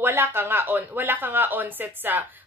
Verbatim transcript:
wala ka nga on, wala ka nga onset sa